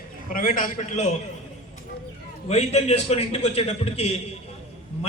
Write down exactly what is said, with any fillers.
private హాస్పిటల్లో వైద్యం చేసుకొని ఇంటికి వచ్చేటప్పటికి